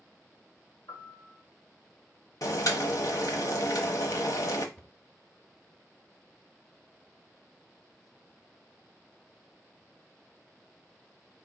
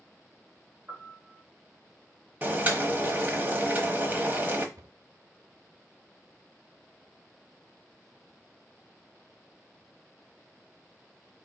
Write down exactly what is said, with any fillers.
(no speech)